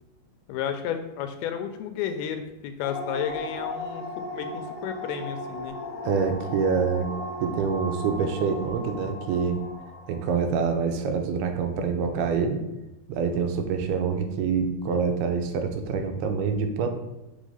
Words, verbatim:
Eu acho que, acho que era o último guerreiro que picasse lá ia ganhar um, su- meio que um super prêmio, assim, né? É, que, é, que tem o Super Shenlong, né? Que tem que coletar a esfera do dragão para invocar ele. Daí tem o Super Shenlong que coleta a esfera do dragão tamanho de plano.